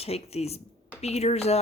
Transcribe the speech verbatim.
take these beaters out.